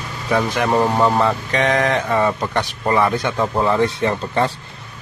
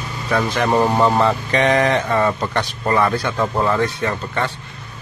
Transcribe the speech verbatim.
dan saya mau memakai uh, bekas Polaris atau Polaris yang bekas